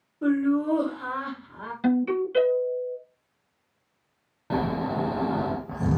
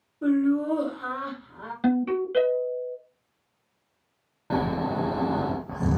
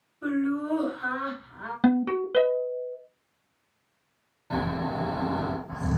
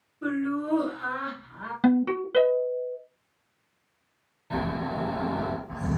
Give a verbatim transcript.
Blue, ha, ha.